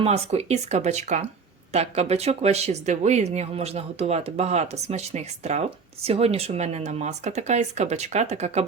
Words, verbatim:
Маску із кабачка. Так, кабачок вас ще здивує, з нього можна готувати багато смачних страв. Сьогодні ж у мене намазка така із кабачка, така кабачка.